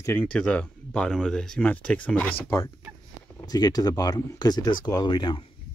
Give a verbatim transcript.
Getting to the bottom of this, you might have to take some of this apart to get to the bottom because it does go all the way down.